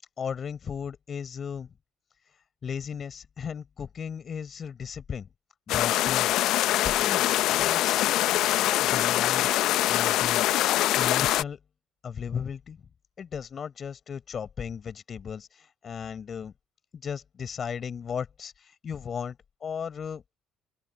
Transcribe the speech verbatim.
Ordering food is uh, laziness and cooking is uh, discipline. But uh, cooking does demand uh, the emotional availability. It does not just uh, chopping vegetables and uh, just deciding what you want, or uh,